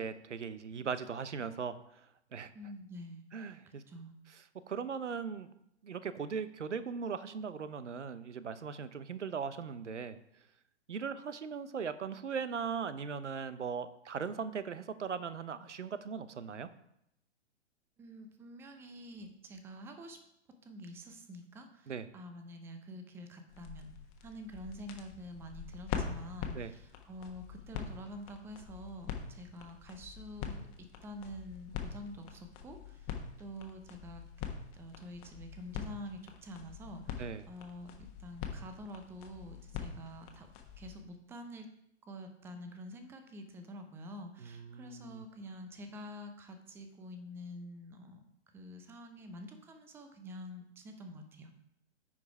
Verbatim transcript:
예 되게 이제 이바지도 하시면서 예. 음 네. 그래서 그쵸. 어 그러면은 이렇게 고대 교대 근무를 하신다 그러면은 이제 말씀하시면 좀 힘들다고 하셨는데 일을 하시면서 약간 후회나 아니면은 뭐 '다른 선택을 했었더라면.' 하는 아쉬움 같은 건 없었나요? 음 분명히 제가 하고 싶었던 게 있었으니까 네. '아 만약에 내가 그 길 갔다면.' 하는 그런 생각은 많이 들었지만 네. 어 그때로 돌아간다고 해서 제가 갈 수 있다는 보장도 없었고 또 제가 그 어 저희 집의 경제 상황이 좋지 않아서 네. 어 일단 가더라도 이제 제가 다 계속 못 다닐 거였다는 그런 생각이 들더라고요. 그래서 음. 그냥 제가 가지고 있는 어 그 상황에 만족하면서 그냥 지냈던 것 같아요.